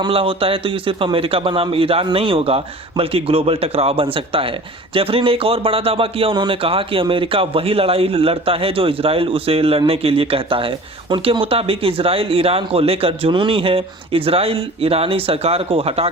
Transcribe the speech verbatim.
हमला होता है तो ये सिर्फ अमेरिका बनाम ईरान नहीं होगा बल्कि ग्लोबल टकराव बन सकता है। जेफरी ने एक और बड़ा दावा किया। उन्होंने कहा कि अमेरिका वही लड़ाई लड़ता है जो इजराइल उसे लड़ने के लिए कहता है। उनके मुताबिक इजराइल ईरान को लेकर जुनूनी है। इजराइल ईरानी सरकार को हटा